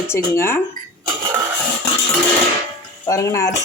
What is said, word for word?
வச்சுக்கோங்க. பாருங்க நான் அரிசி